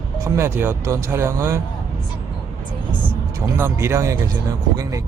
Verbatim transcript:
판매되었던 차량을 경남 밀양에 계시는 고객님